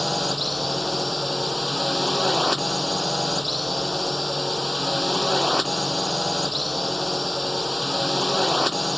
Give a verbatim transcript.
(no speech)